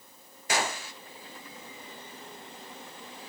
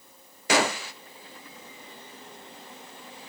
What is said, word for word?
(no speech)